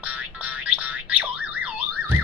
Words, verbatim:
(no speech)